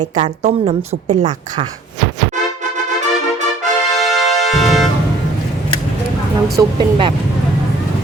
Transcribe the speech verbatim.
ในการต้มน้ำซุปเป็นหลักค่ะน้ำซุปเป็นแบบ